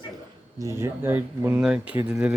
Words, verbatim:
Yiyecekler bunlar kedileri